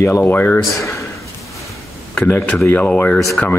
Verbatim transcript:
Yellow wires connect to the yellow wires coming